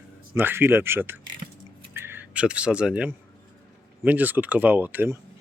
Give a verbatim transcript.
na chwilę przed, przed wsadzeniem będzie skutkowało tym,